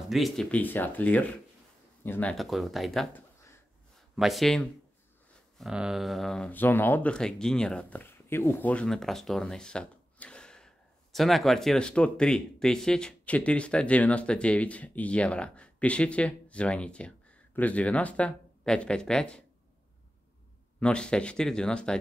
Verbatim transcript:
двести пятьдесят лир. Не знаю, такой вот айдат. Бассейн, э, зона отдыха, генератор и ухоженный просторный сад. Цена квартиры сто три тысячи четыреста девяносто девять евро. Пишите, звоните. Плюс девяносто пять пять пять ноль шестьдесят четыре девяносто один.